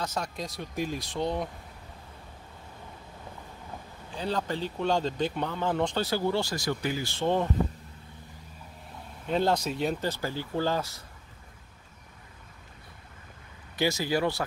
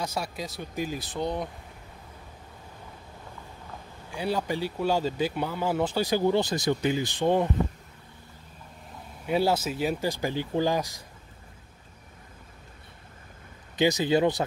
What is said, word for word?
que se utilizó en la película de Big Mama. No estoy seguro si se utilizó en las siguientes películas que siguieron sacando.